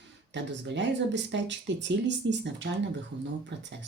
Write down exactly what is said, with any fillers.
та дозволяє забезпечити цілісність навчально-виховного процесу.